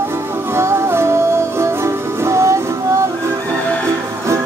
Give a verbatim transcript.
(no speech)